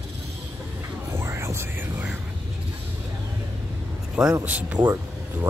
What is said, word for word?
more healthy environment. The planet will support the